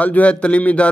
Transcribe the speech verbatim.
जो है तालीमी